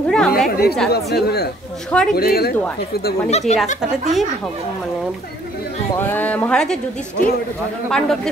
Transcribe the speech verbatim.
বন্ধুরা আমরা এখন যাচ্ছি স্বর্গের দ্বার, মানে যে রাস্তাটা দিয়ে মানে মহারাজা যুধিষ্ঠির পাণ্ডবদের